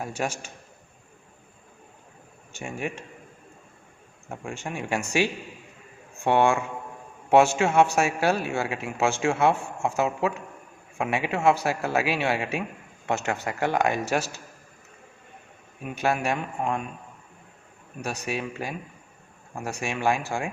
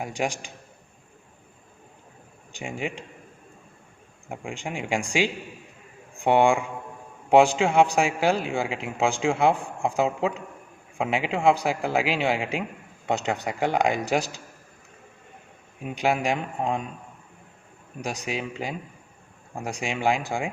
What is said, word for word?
I'll just change it, the position. You can see for positive half cycle you are getting positive half of the output, for negative half cycle again you are getting positive half cycle. I'll just incline them on the same plane, on the same line, sorry.